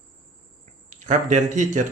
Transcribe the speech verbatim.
ครับเด่นที่เจ็ด